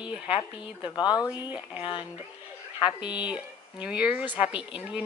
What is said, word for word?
Happy Diwali and Happy New Year's, Happy Indian